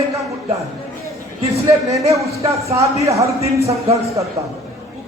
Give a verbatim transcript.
का मुद्दा है, इसलिए मैंने उसका साथ ही हर दिन संघर्ष करता हूँ।